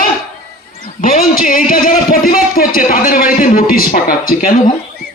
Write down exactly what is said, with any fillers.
বরঞ্চ এইটা যারা প্রতিবাদ করছে তাদের বাড়িতে নোটিশ পাঠাচ্ছে। কেন ভাই?